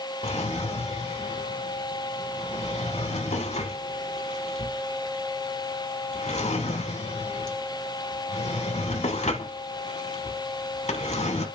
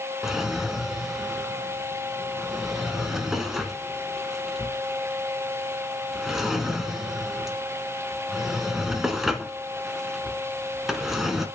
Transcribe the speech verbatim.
(no speech)